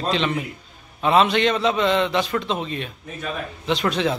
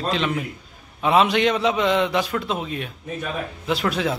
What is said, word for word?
इतनी लंबी आराम से, ये मतलब दस फुट तो होगी है, नहीं ज़्यादा है, दस फुट से ज़्यादा।